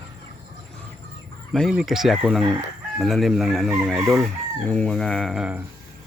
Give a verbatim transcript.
Mahilig kasi ako ng mananim ng ano mga idol, yung mga